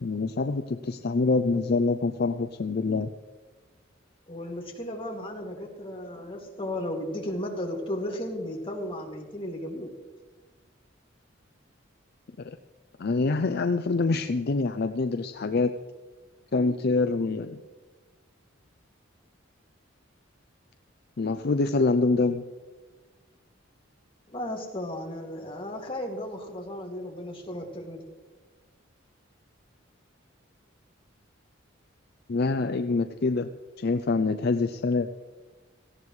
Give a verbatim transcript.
مش عارف انتوا بتستعملوا يا ابني ازاي، الله يكون في عونكم اقسم بالله. والمشكلة بقى معانا دكاترة يا اسطى، لو بيديك المادة دكتور رخم بيطلع ميتين اللي جابوه. يعني يعني المفروض ده مش الدنيا، احنا بندرس حاجات كام ترم. المفروض يخلي عندهم ده. لا يا اسطى انا انا خايف بقى من الخرسانة دي، ربنا يسترها الترم ده. لا اجمد كده، مش هينفع نتهز السنة.